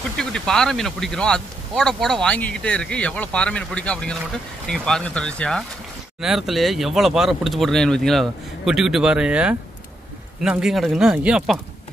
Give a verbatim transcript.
குட்டி குட்டி பாறை மீனை பிடிக்கிறோம். அது போட போட வாங்கிக்கிட்டே இருக்குது. எவ்வளோ பாறை மீன் பிடிக்கும் அப்படிங்கிறத மட்டும் நீங்கள் பாருங்கள் தொடர்ச்சியாக. நேரத்தில் எவ்வளோ பாறை பிடிச்சி போட்டுருக்கேன்னு பார்த்தீங்களா? குட்டி குட்டி பாறையை இன்னும் அங்கேயும் கிடக்குண்ணா. ஏன் அப்பா